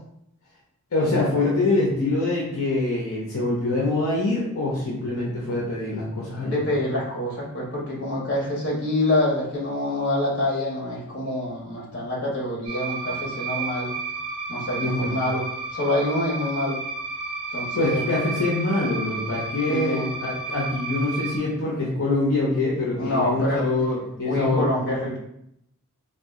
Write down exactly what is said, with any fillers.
O sea, ¿fuerte en el estilo de que se volvió de moda ir o simplemente fue de pedir las cosas de allá? pedir las cosas, pues, porque como K F C aquí, la verdad es que no, no da la talla, no es como, no está en la categoría de un K F C normal, no sé, y es muy Ujú. malo. Solo hay uno y es muy malo. Pues es que Entonces, K F C es malo, lo que pasa es que sí, a- aquí yo no sé si es porque es Colombia o qué, pero tiene no, un pero sabor, tiene uy, en sabor, Colombia es rico.